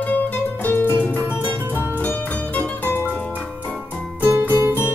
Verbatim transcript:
(no speech)